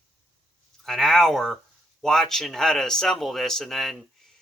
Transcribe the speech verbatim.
an hour watching how to assemble this, and then